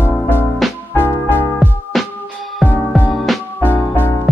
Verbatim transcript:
(no speech)